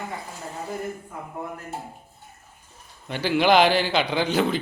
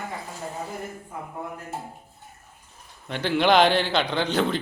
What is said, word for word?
അതൊരു സംഭവം തന്നെ. എന്നിട്ട് നിങ്ങൾ ആരും അതിന് കട്ടറെല്ലാം പിടിക്കും.